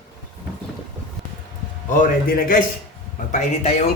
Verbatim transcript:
Oh, ready na guys. Magpainit tayo.